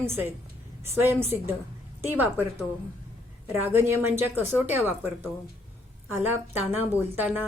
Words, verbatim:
आहेत स्वयंसिद्ध ती वापरतो, रागनियमांच्या कसोट्या वापरतो, आलाप ताना बोलताना